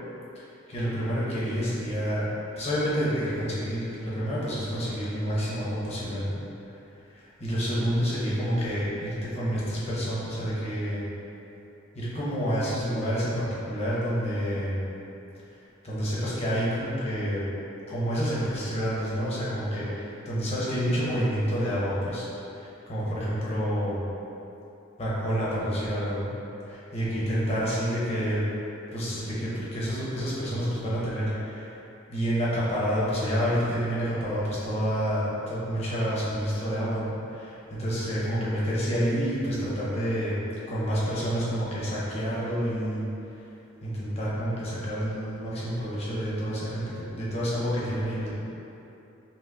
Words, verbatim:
Que lo primero que haría sería, pues obviamente el conseguir, lo primero pues es conseguir el máximo agua posible, ¿no? Y lo segundo sería como que irte con estas personas, o sea, de que ir como a esos lugares en particular donde, donde sepas que hay como que, como esas empresas grandes, ¿no? O sea, como que donde sabes que hay mucho movimiento de agua, pues, como por ejemplo Bancola, por decir algo, ¿no? Y que intentar así de que, pues, de que, que esas, esas personas pues van a tener bien acaparado, pues allá ahorita tienen bien acaparado pues toda, toda mucha suministro de agua, ¿no? Entonces sería como que meterse ahí y pues tratar de, con más personas como que saquearlo y intentar como que sacar el máximo provecho de toda esa gente, que- de toda esa agua que tienen ahí, ¿no?